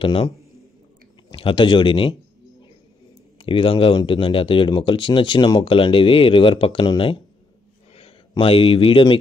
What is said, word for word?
చేస్తున్నాం అత్తజోడిని. ఈ విధంగా ఉంటుందండి అత్తజోడి మొక్కలు. చిన్న చిన్న మొక్కలు అండి ఇవి, రివర్ పక్కన ఉన్నాయి. మా ఈ వీడియో మీకు